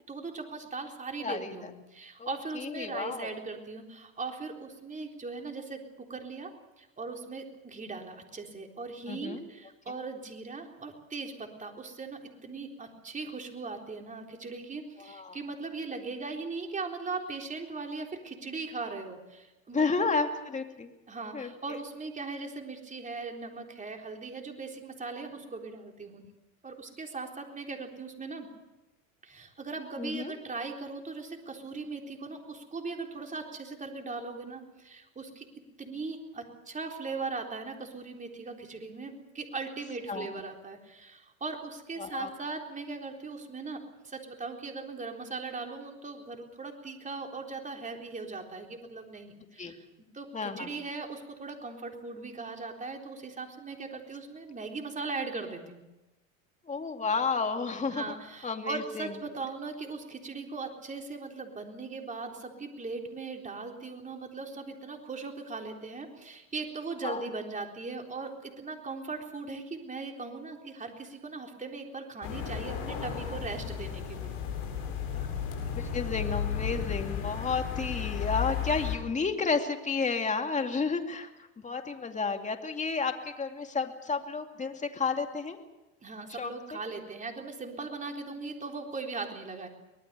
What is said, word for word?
दो दो चम्मच दाल सारी सारी लेती हूँ दाल, और फिर उसमें ओके, राइस वॉव! ऐड करती हूँ और फिर उसमें एक जो है ना जैसे कुकर लिया और उसमें घी डाला अच्छे से और हुँ, हींग हुँ, ओके। और जीरा और तेज पत्ता उससे ना इतनी अच्छी खुशबू आती है ना खिचड़ी की कि वॉव! मतलब ये लगेगा ही नहीं कि आप मतलब आप पेशेंट वाली या फिर खिचड़ी ही खा रहे हो। मतलब एब्सोल्युटली, हाँ, और ओके। उसमें क्या है जैसे मिर्ची है, नमक है, हल्दी है, जो बेसिक मसाले हैं उसको भी डालती हूँ। और उसके साथ-साथ मैं क्या करती हूँ उसमें ना अगर आप हुँ, कभी हुँ। अगर ट्राई करो तो जैसे कसूरी मेथी को ना उसको भी अगर थोड़ा-सा अच्छे से करके डालोगे ना, उसकी इतनी अच्छा फ्लेवर आता है ना कसूरी मेथी का खिचड़ी में कि अल्टीमेट फ्लेवर आता है। और उसके वॉव! साथ-साथ मैं क्या करती हूँ उसमें ना सच बताऊँ कि अगर मैं गरम मसाला डालूँ तो घर थोड़ा तीखा और ज़्यादा हेवी हो जाता है कि मतलब नहीं। जी। तो हाँ, हाँ। खिचड़ी है उसको थोड़ा कम्फर्ट फूड भी कहा जाता है, तो उस हिसाब से मैं क्या करती हूँ उसमें मैगी मसाला ऐड कर देती हूँ। Oh wow! हाँ, और सच अमेज़िंग। बताऊँ ना कि उस खिचड़ी को अच्छे से मतलब बनने के बाद सबकी प्लेट में डालती हूँ ना मतलब सब इतना खुश होके खा लेते हैं कि एक तो वो जल्दी वाओ! बन जाती है और इतना कम्फर्ट फूड है कि मैं ये कहूँ ना कि हर किसी को ना हफ्ते में एक बार खानी चाहिए अपने टमी को रेस्ट देने के लिए। अमेज़िंग, अमेज़िंग, बहुत ही आह, क्या यूनिक रेसिपी है यार। बहुत ही मज़ा आ गया। तो ये आपके घर में सब सब लोग दिल से खा लेते हैं, हाँ, सब शौक लोग से? खा लेते हैं। अगर मैं सिंपल बना के दूँगी तो वो कोई भी हाथ नहीं लगाए।